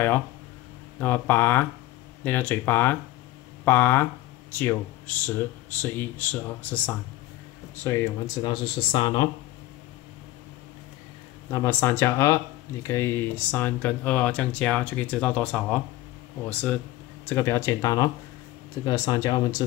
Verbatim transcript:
哦，那么八练了嘴巴，八九十十一十二十三，所以我们知道是十三哦。那么三加二，你可以三跟二这样加就可以知道多少哦。我是这个比较简单哦，这个三加二我们知道。